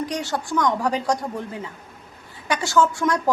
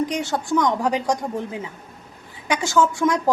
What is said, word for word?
কে সবসময় অভাবের কথা বলবে না, তাকে সব সময়